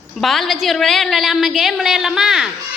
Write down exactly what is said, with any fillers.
பால் வச்சு ஒரு விளையாடல, அம்மா கேம் விளையாடலாமா?